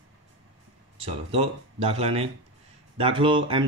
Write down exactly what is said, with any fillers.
ચલો તો દાખલાને દાખલો એમ